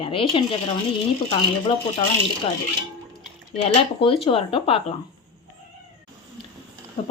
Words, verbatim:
Ration சக்கரை வந்து இனிப்பு காணும், எவ்வளோ போட்டாலும் இருக்காது. இதெல்லாம் இப்போ கொதிச்சு வரட்டும், பார்க்கலாம்.